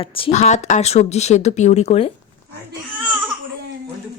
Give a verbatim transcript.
ভাত আর সবজি সেদ্ধ পিউরি করে।